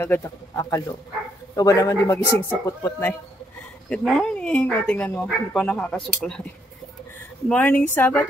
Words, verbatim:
Agad akalo. So ba naman di magising sa putput na eh. Good morning. O, tingnan mo. Hindi pa nakakasuklay. Good morning, Sabat.